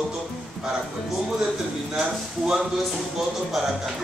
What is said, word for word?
voto para cómo determinar cuándo es un voto para candidato.